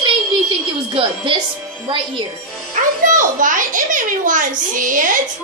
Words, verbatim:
made me think it was good. This right here. I know, right? It made me want to see it.